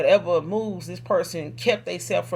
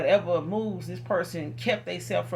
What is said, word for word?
whatever moves this person kept themselves from